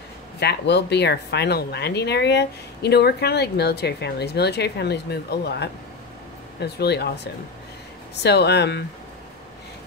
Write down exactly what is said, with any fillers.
that will be our final landing area. You know, we're kind of like military families. Military families move a lot. It was really awesome. So, um,